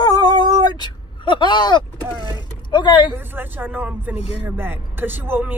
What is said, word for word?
All right. Okay. Just let y'all know I'm finna get her back. Cause she woke me